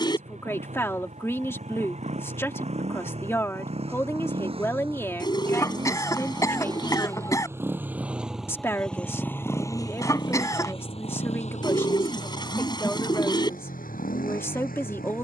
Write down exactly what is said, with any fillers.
A great fowl of greenish blue strutted across the yard, holding his head well in the air, dragging his slim train behind him. Asparagus knew every bird's nest in the syringa bushes and the thick yellow roses, and were so busy all